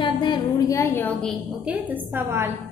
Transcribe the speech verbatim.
रूढ़ या यौगिक। ओके, तो सवाल